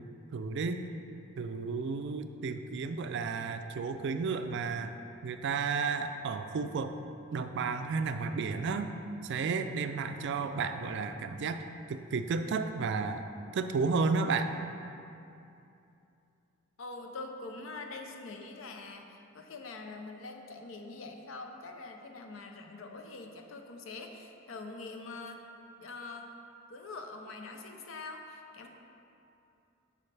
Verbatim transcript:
thử đi, thử tìm kiếm gọi là chỗ cưỡi ngựa mà người ta ở khu vực đồng bằng hay là ngoài biển á, sẽ đem lại cho bạn gọi là cảm giác cực kỳ kích thích và thích thú hơn đó bạn. Ồ, tôi cũng ờ, đang suy nghĩ là có khi nào là mình lên trải nghiệm như vậy không? Chắc là khi nào mà rảnh rỗi thì chắc tôi cũng sẽ thử nghiệm ờ, ờ, cưỡi ngựa ở ngoài đó xem sao. Cảm